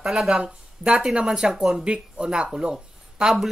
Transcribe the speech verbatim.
talagang dati naman siyang convict o nakulong. Public